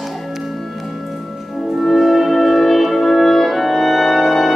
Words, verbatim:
(no speech)